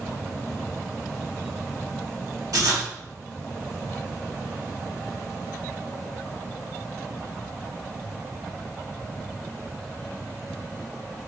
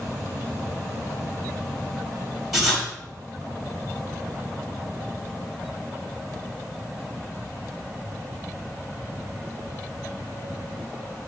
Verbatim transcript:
(no speech)